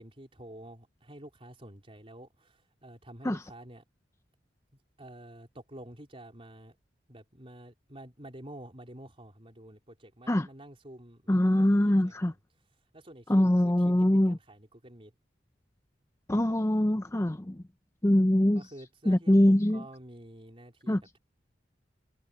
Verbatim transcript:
มที่โทรให้ลูกค้าสนใจแล้วเอ่อทำให้ลูกค้าเนี่ยเอ่อตกลงที่จะมาแบบมามามาเดโมมาเดโมคอลมาดูในโปรเจกต์มามานั่งซูมอ๋อค่ะแล้วส่วนอีกทีมคือทีมที่เป็นการขายใน Google Meet อ๋อค่ะอืมก็คือหน้าที่ของผมก็มีหน้าที่แบบ